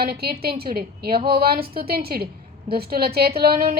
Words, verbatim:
కీర్తించుడి, యెహోవాను స్తుతించుడి. దుష్టుల చేతిలో నుండి